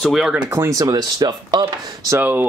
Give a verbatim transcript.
So we are going to clean some of this stuff up. So